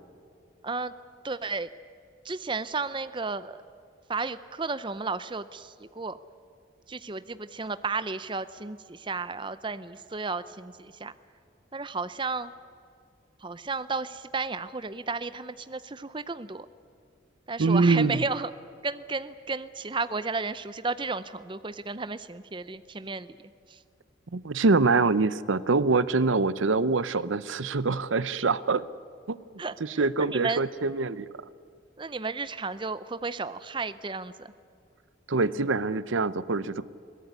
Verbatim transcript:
嗯，对，之前上那个法语课的时候，我们老师有提过，具体我记不清了。巴黎是要亲几下，然后在尼斯要亲几下，但是好像好像到西班牙或者意大利，他们亲的次数会更多。但是我还没有 嗯，跟跟跟其他国家的人熟悉到这种程度，会去跟他们行贴力贴面礼。这个蛮有意思的。德国真的，我觉得握手的次数都很少，就是更别说那你们贴面礼了。那你们日常就挥挥手，嗨这样子。对，基本上就这样子，或者就是